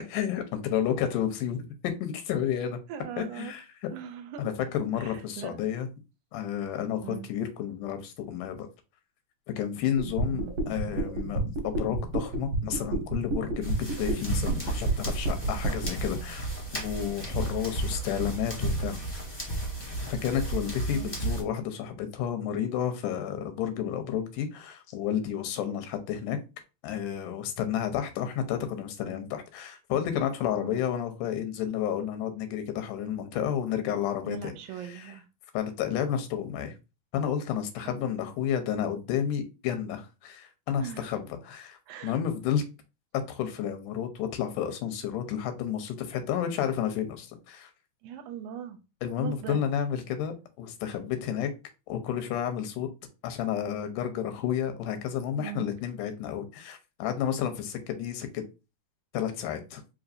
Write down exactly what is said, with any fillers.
ما انت لو لوكت وبسيب كتب لي انا. انا فاكر مره في لا. السعوديه، آه، انا واخويا الكبير كنا بنلعب استغمايه برضه. فكان في نظام، آم، ابراج ضخمه، مثلا كل برج ممكن تلاقي فيه مثلا عشرة آلاف شقه حاجه زي كده، وحراس واستعلامات وبتاع. فكانت والدتي بتزور واحدة صاحبتها مريضة في برج من الأبراج دي، ووالدي وصلنا لحد هناك، آه، واستناها تحت، أو إحنا التلاتة كنا مستنيين تحت. فوالدي كان قاعد في العربية، وأنا وأخويا إيه نزلنا بقى، قلنا نقعد نجري كده حوالين المنطقة ونرجع للعربية نلعب تاني. شوية. فلعبنا استغماية. فأنا قلت أنا هستخبى من أخويا، ده أنا قدامي جنة، أنا هستخبى. المهم فضلت أدخل في العمارات وأطلع في الأسانسيرات لحد ما وصلت في حتة أنا مش عارف أنا فين أصلا. يا الله. المهم فضلنا بتهزر. نعمل كده، واستخبيت هناك، وكل شوية أعمل صوت عشان أجرجر أخويا وهكذا. المهم إحنا اه. الاتنين بعدنا قوي. قعدنا مثلا في السكة دي سكة ثلاث ساعات.